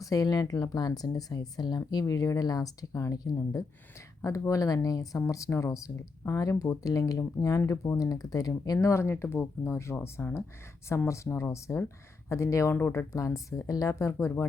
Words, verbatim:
സെയിലിനായിട്ടുള്ള പ്ലാന്റ്സിൻ്റെ size എല്ലാം ഈ വീഡിയോയുടെ ലാസ്റ്റ് കാണിക്കുന്നുണ്ട്. അതുപോലെ തന്നെ സമ്മർ സ്നോ റോസുകൾ. ആരും പൂത്തില്ലെങ്കിലും ഞാനൊരു പൂ നിനക്ക് തരും എന്ന് പറഞ്ഞിട്ട് പൂക്കുന്ന ഒരു റോസാണ് സമ്മർ സ്നോ റോസുകൾ. അതിൻ്റെ ഓൺ റൂട്ടഡ് പ്ലാന്റ്സ് എല്ലാ പേർക്കും ഒരുപാട്